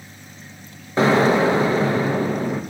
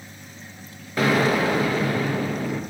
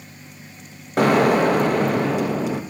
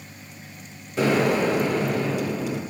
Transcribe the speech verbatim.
(no speech)